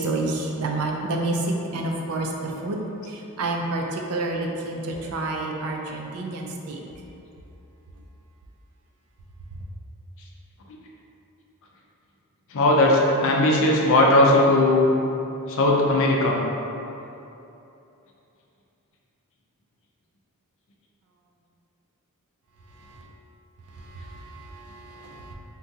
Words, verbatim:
enjoy the, mu- the music and of course the food. I'm particularly keen to try Argentinian steak. Wow, that's ambitious. What draws you to South America?